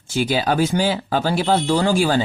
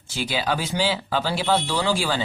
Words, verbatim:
ठीक है, अब इसमें अपन के पास दोनों गिवन है